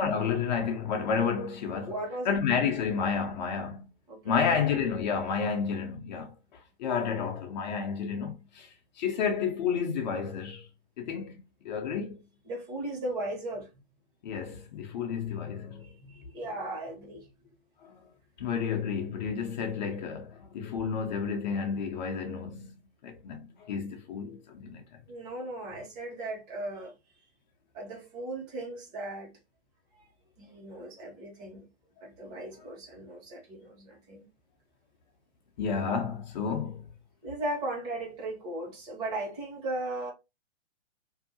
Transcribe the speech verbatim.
Paulina, I think what, whatever she was. Not Mary, sorry, Maya, Maya. Okay. Maya Angelino, yeah, Maya Angelino, yeah. Yeah, that author, Maya Angelino. She said the fool is the wiser. You think? You agree? The fool is the wiser. Yes, the fool is the wiser. Yeah, I agree. Why do you agree? But you just said like uh, the fool knows everything and the wiser knows like nothing. He's the fool, something like that. No, no, I said that uh, uh, the fool thinks that he knows everything, but the wise person knows that he knows nothing. Yeah, so These are contradictory quotes, but I think uh,